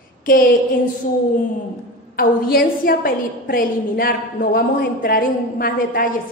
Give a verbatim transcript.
que en su audiencia preliminar, no vamos a entrar en más detalles,